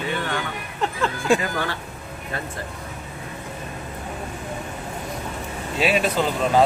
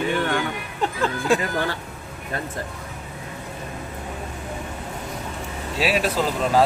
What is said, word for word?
என்கிட்ட சொல்ல ப்ரோ.